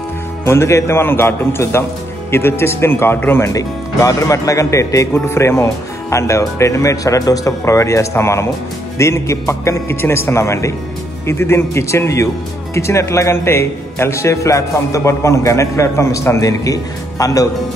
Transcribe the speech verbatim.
ముందుకైతే మనం gourd room చూద్దాం. ఇది వచ్చేసి దీని గార్డ్ రూమ్ అండి. Gourd room ఎట్లాగంటే teakwood frame and readymade shutter డోర్స్తో provide చేస్తాం మనము. దీనికి పక్కన కిచెన్ ఇస్తున్నామండి. ఇది దీని kitchen view. Kitchen ఎట్లాగంటే L shape ప్లాట్ఫామ్తో పాటు మనం గ్రానైట్ ప్లాట్ఫామ్ ఇస్తాం దీనికి. అండ్